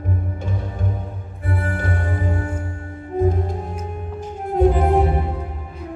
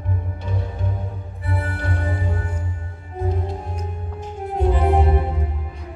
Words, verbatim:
(no speech)